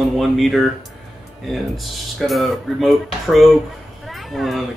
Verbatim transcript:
on one meter, and it's just got a remote probe on the